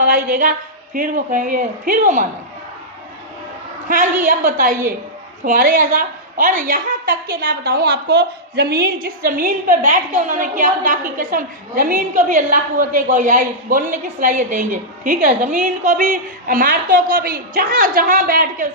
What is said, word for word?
गवाही देगा, फिर वो कहेंगे, फिर वो माने। हाँ जी, अब बताइए तुम्हारे ऐसा। और यहाँ तक कि मैं बताऊँ आपको, ज़मीन जिस ज़मीन पर बैठ के उन्होंने किया, खुदा की कसम, ज़मीन को भी अल्लाह कुव्वत गोयाई बोलने की सलाहियत देंगे। ठीक है, ज़मीन को भी, इमारतों को भी, जहाँ जहाँ बैठ के